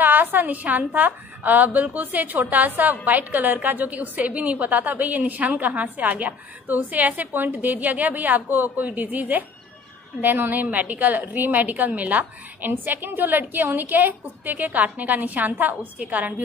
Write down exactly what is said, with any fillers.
छोटा सा निशान था, बिल्कुल से छोटा सा वाइट कलर का, जो कि उससे भी नहीं पता था भाई ये निशान कहाँ से आ गया। तो उसे ऐसे पॉइंट दे दिया गया भाई आपको कोई डिजीज़ है, देन उन्हें मेडिकल री मेडिकल मिला। एंड सेकंड जो लड़की है उन्हें क्या है कुत्ते के काटने का निशान था, उसके कारण भी